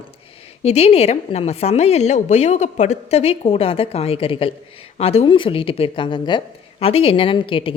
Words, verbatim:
இதே நேரம் நம்ம சமையலில் உபயோகப்படுத்தவே கூடாத காய்கறிகள் அதுவும் சொல்லிட்டு போயிருக்காங்கங்க. அது என்னென்னு கேட்டிங்க